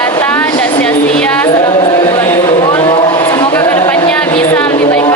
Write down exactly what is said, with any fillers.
Tidak sia-sia selama sebulan full. Semoga kedepannya bisa lebih baik.